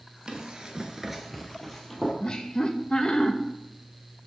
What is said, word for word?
(no speech)